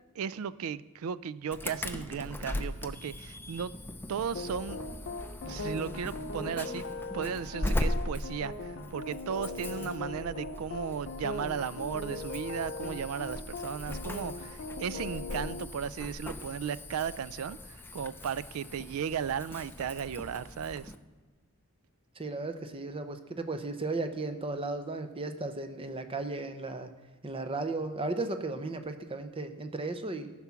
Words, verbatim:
es lo que creo que yo que hace un gran cambio, porque no todos son, si lo quiero poner así, podría decirse que es poesía, porque todos tienen una manera de cómo llamar al amor de su vida, cómo llamar a las personas, cómo ese encanto, por así decirlo, ponerle a cada canción, como para que te llegue al alma y te haga llorar, ¿sabes? Sí, la verdad es que sí, o sea, pues, ¿qué te puedo decir? Se oye aquí en todos lados, ¿no? En fiestas, en, en la calle, en la, en la radio. Ahorita es lo que domina prácticamente entre eso y